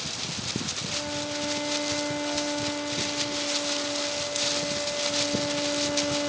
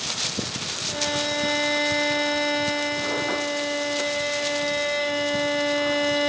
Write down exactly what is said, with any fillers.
(no speech)